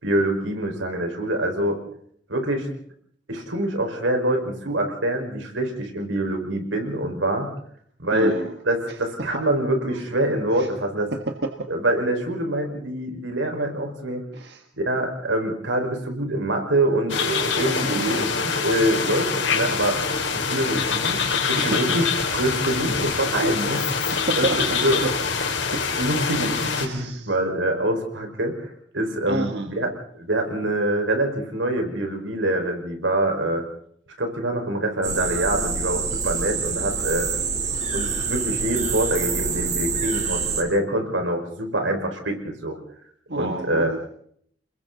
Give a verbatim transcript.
Biologie, muss ich sagen, in der Schule. Also wirklich, ich tue mich auch schwer, Leuten zu erklären, wie schlecht ich in Biologie bin und war, weil das, das kann man wirklich schwer in Worte fassen. Das, weil in der Schule meinten die, die Lehrer meinten auch zu mir, ja, ähm, Karl, du bist so gut in Mathe und irgendwie äh, Leute, das war ich mal äh, auspacke, ist, ähm, wir, wir hatten eine relativ neue Biologielehrerin, die war, äh, ich glaube, die war noch im Referendariat und die war auch super nett und hat äh, uns wirklich jeden Vorteil gegeben, den wir kriegen konnten. Bei der konnte man auch super einfach spicken so. Und äh,